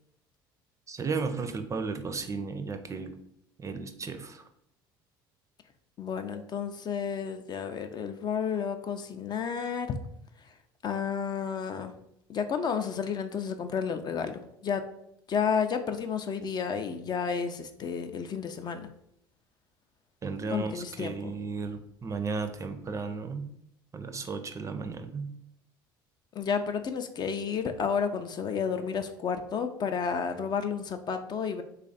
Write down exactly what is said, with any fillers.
Sería mejor que el Pablo cocine, ya que él es chef. Bueno, entonces, ya a ver, el Pablo le va a cocinar. Ah, ¿ya cuándo vamos a salir entonces a comprarle el regalo? Ya, ya, ya perdimos hoy día y ya es este el fin de semana. ¿Cuándo Tendríamos tienes que tiempo? ir mañana temprano, a las ocho de la mañana. Ya, pero tienes que ir ahora cuando se vaya a dormir a su cuarto para robarle un zapato y ver.